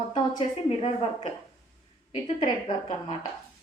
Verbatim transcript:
మొత్తం వచ్చేసి mirror work with thread work అన్నమాట.